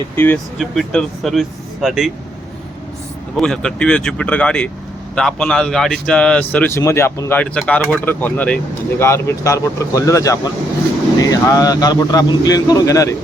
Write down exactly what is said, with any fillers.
T V S Jupiter सर्व्हिससाठी बघू शकता. T V S Jupiter गाडी. तर आपण आज गाडीच्या सर्व्हिसिंगमध्ये आपण गाडीचा कार्बोरेटर खोलणार आहे. म्हणजे कार्बोरेट कार्बोरेटर खोललेलाच आहे आपण. आणि हा कार्बोरेटर आपण क्लीन करून घेणार आहे.